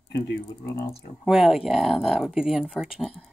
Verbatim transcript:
And you would run out there. Well, yeah, that would be the unfortunate.